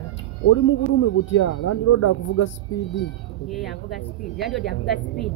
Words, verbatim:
Oli mu bulume butya? Landiroda akuvuga speed. Ye avuga speed. Landiroda avuga speed.